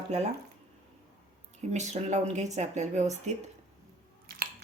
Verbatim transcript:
आपल्याला हे मिश्रण लावून घ्यायचं आहे आपल्याला व्यवस्थित.